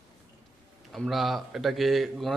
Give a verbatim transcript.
আমরা এটাকে